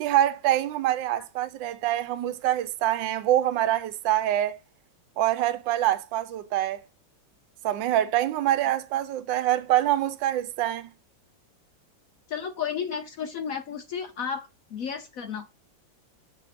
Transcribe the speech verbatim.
कि हर टाइम हमारे आसपास रहता है, हम उसका हिस्सा हैं, वो हमारा हिस्सा है और हर पल आसपास होता है। समय हर टाइम हमारे आसपास होता है, हर पल हम उसका हिस्सा हैं। चलो कोई नहीं, नेक्स्ट क्वेश्चन मैं पूछती हूँ, आप गेस करना।